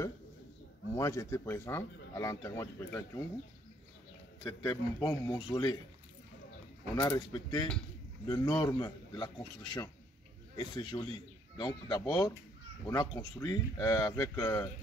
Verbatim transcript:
Moi, j'étais présent à l'enterrement du président Tshungu. C'était un bon mausolée. On a respecté les normes de la construction. Et c'est joli. Donc d'abord, on a construit euh, avec... Euh,